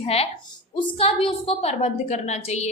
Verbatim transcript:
है उसका भी उसको प्रबंध करना चाहिए।